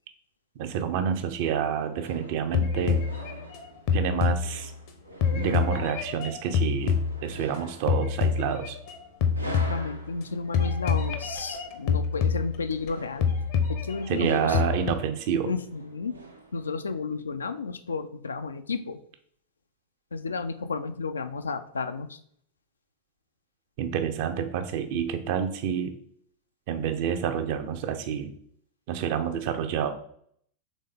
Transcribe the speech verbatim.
El ser humano en sociedad definitivamente tiene más, digamos, reacciones que si estuviéramos todos aislados. Exactamente, un ser humano aislado es- no puede ser un peligro real. De hecho, Sería nosotros, inofensivo. ujú, nosotros evolucionamos por un trabajo en equipo. Es de la única forma en que logramos adaptarnos. Interesante, parce. ¿Y qué tal si en vez de desarrollarnos así, nos hubiéramos desarrollado?